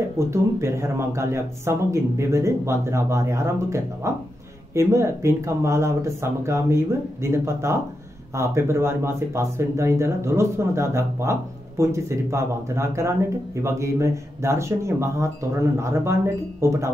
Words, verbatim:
උතුම් පෙරහැර මංගල්‍යයක් සමගින් මෙවර වන්දනා වාරය ආරම්භ කරනවා. එම පින්කම් මාලාවට සමගාමීව දිනපතා පෙබරවාරි මාසේ පස් වෙනිදා ඉඳලා දොළොස් වෙනිදා දක්වා පුංචි සිරිපා වන්දනා කරන්නට, ඒ වගේම දර්ශනීය මහා තොරණ නරඹන්නට ඔබට